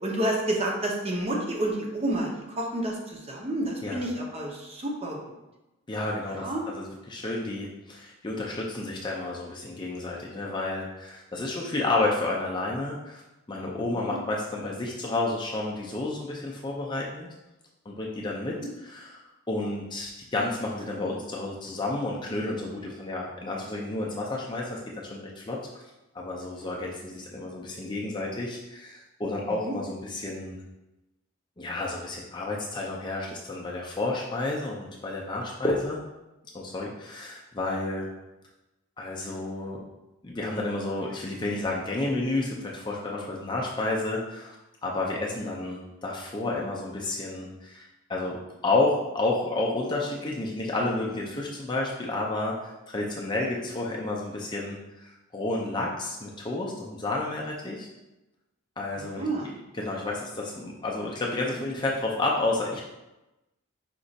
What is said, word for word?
Und du hast gesagt, dass die Mutti und die Oma, die kochen das zusammen? Das finde Ja. ich aber supergut. Ja, genau, das Ja? also, ist wirklich schön. Die die unterstützen sich da immer so 'n bisschen gegenseitig, ne, weil das ist schon viel Arbeit für einen alleine. Meine Oma macht meist dann bei sich zu Hause schon die Soße so 'n bisschen vorbereitend und bringt die dann mit. Mhm. Und die Gans machen sie dann bei uns zu Hause zusammen und knödeln so gut die kann ja in Anführungsstrichen nur ins Wasser schmeißen, das geht dann schon recht flott. Aber so so ergänzen sie sich dann immer so 'n bisschen gegenseitig. Wo dann auch immer Mhm. so 'n bisschen ja, so 'n bisschen Arbeitsteilung herrscht, ist dann bei der Vorspeise und bei der Nachspeise. Oh, sorry. Weil also, wir haben dann immer so, ich will will nicht sagen Gänge-Menü, es gibt halt Vorspeise, Hauptspeise, Nachspeise, aber wir essen dann davor immer so 'n bisschen also, auch auch auch unterschiedlich. Nicht nicht alle mögen den Fisch zum Beispiel, aber traditionell gibt's vorher immer so 'n bisschen rohen Lachs mit Toast und Sahnemeerrettich. Also, Ah. i genau, ich weiß, dass das also, ich glaube, die ganze Familie fährt drauf ab, außer ich.